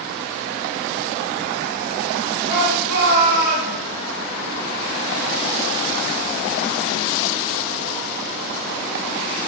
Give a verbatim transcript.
(no speech)